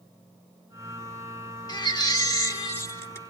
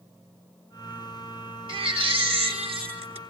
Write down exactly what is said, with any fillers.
(no speech)